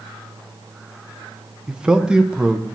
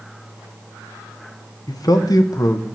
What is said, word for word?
He felt the approach